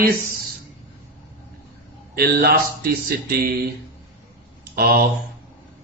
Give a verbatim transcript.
is elasticity of